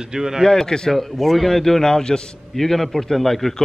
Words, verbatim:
Doing our yeah, okay, so what we're gonna do now, just you're gonna pretend like record.